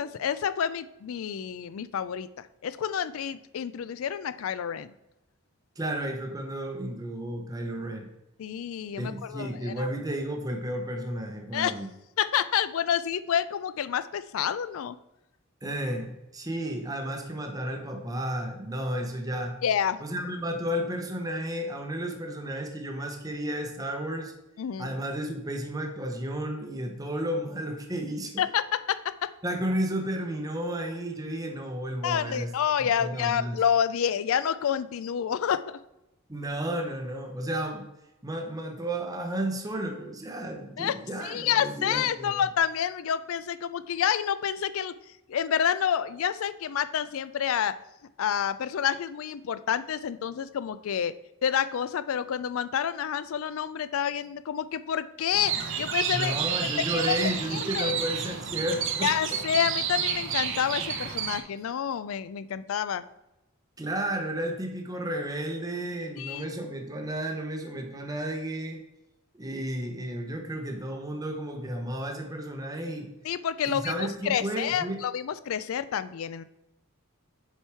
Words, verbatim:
esa fue mi, mi, mi favorita. Es cuando entre, introducieron a Kylo Ren. Claro, ahí fue cuando introdujo Kylo Ren. Sí, yo me acuerdo. Sí, igual era... te digo, fue el peor personaje. Bueno, sí, fue como que el más pesado, ¿no? Eh, sí, además que matar al papá, no, eso ya... Yeah. O sea, me mató al personaje, a uno de los personajes que yo más quería de Star Wars, uh-huh. además de su pésima actuación y de todo lo malo que hizo. Ya con eso terminó ahí, yo dije, no, el ah, no, ya, ya lo odié, ya no continúo. No, no, no, o sea... mató a Han Solo, o sea... Ya, sí, ya sé, solo también yo pensé como que ya, y no pensé que, en verdad no, ya sé que matan siempre a, a personajes muy importantes, entonces como que te da cosa, pero cuando mataron a Han Solo, no, hombre, estaba viendo como que, ¿por qué? Yo pensé... No, yo lloré, yo dije, no puede ser cierto. Ya sé, a mí también me encantaba ese personaje, no, me, me encantaba. Claro, era el típico rebelde, no me someto a nada, no me someto a nadie, y, y yo creo que todo el mundo como que amaba a ese personaje. Y, sí, porque lo vimos crecer, fue? lo vimos crecer también.